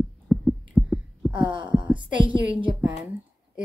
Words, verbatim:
uh, stay here in Japan